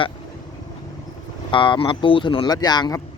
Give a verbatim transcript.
อ่ามาปูถนนลาดยางครับ